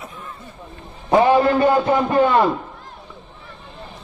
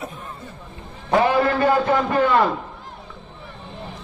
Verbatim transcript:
All India champion.